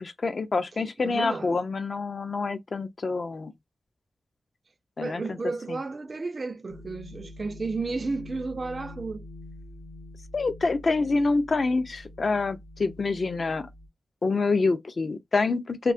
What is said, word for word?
Os cães, epá, os cães É querem ir à verdade. rua, mas não, não é tanto. Não Mas, é mas tanto por outro assim. lado até é diferente, porque os, os cães tens mesmo que os levar à rua. Sim, te- tens e não tens. Ah, tipo, imagina, o meu Yuki, tenho porque